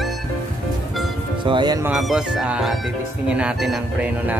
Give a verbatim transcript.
So ayan mga boss, uh, titistingin natin ang preno natin.